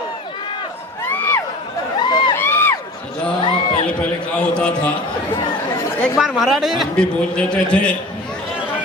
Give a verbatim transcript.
पहले पहले क्या होता था, एक बार मराठी हम भी बोल देते थे